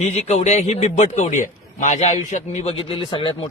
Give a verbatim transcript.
ही जी कवडी आहे ही बिब्बट कवडी आहे. माझ्या आयुष्यात मी बघितलेली सगळ्यात मोठी